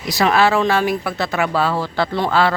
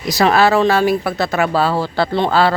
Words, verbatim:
Isang araw naming pagtatrabaho, tatlong araw